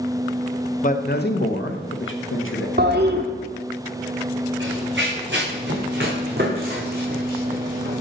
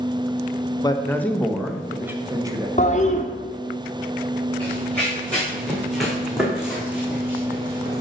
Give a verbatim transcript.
But nothing more that we should think today.